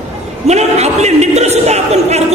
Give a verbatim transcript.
म्हणून आपले मित्र सुद्धा आपण पार